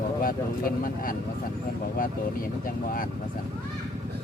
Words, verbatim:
บอกว่าตัวเล่นมันอันว่าสั่นเพิ่นบอกว่าตัวนี้มันจังบ่อันว่าสั่น